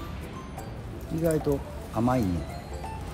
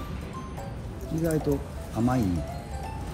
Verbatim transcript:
意外と甘い